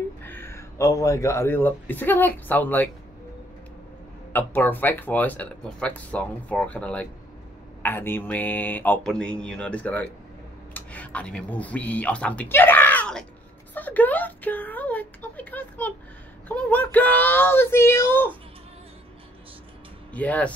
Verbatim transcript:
Oh my god, I really love. It's kind of like sound like a perfect voice and a perfect song for kind of like anime opening, you know, this kind of like anime movie or something, you know, like so good, girl. Like, oh my god, come on, come on, work, girl, see you. Yes.